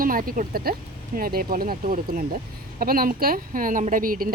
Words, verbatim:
മാറ്റി കൊടുത്തിട്ട് ഇതേപോലെ നട്ടു കൊടുക്കുന്നുണ്ട്. അപ്പോൾ നമുക്ക് നമ്മുടെ വീടിൻ്റെ